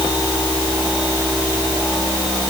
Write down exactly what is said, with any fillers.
(no speech)